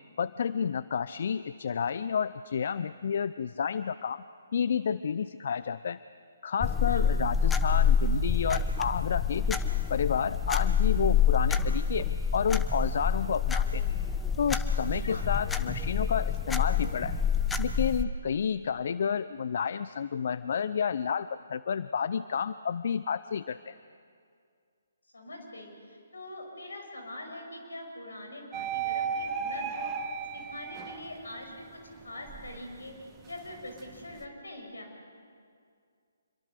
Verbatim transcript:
पत्थर की नक्काशी, चढ़ाई और ज्यामितीय डिजाइन का काम पीढ़ी दर पीढ़ी सिखाया जाता है। खासकर राजस्थान, दिल्ली और आगरा के कुछ परिवार आज भी वो पुराने तरीके और उन औजारों को अपनाते हैं। तो समय के साथ मशीनों का इस्तेमाल भी बढ़ा है, लेकिन कई कारीगर मुलायम संगमरमर या लाल पत्थर पर बारीक काम अब भी हाथ से ही करते हैं। समझ गई। तो मेरा सवाल है कि क्या पुराने कारीगर अपने हुनर को सिखाने के लिए आज भी कुछ खास तरीके या फिर प्रशिक्षण रखते हैं क्या?